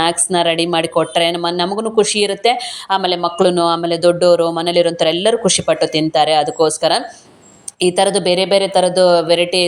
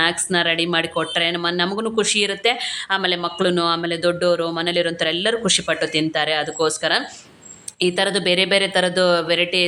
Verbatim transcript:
ಸ್ನ್ಯಾಕ್ಸ್ನ ready ಮಾಡಿ ಕೊಟ್ಟರೆ ನಮ್ಮ ನಮಗೂ ಖುಷಿ ಇರುತ್ತೆ, ಆಮೇಲೆ ಮಕ್ಕಳು ಆಮೇಲೆ ದೊಡ್ಡವರು ಮನೇಲಿರೋಂಥರ ಎಲ್ಲರೂ ಖುಷಿಪಟ್ಟು ತಿಂತಾರೆ. ಅದಕ್ಕೋಸ್ಕರ ಈ ಥರದ್ದು ಬೇರೆ ಬೇರೆ ಥರದ್ದು ವೆರೈಟಿ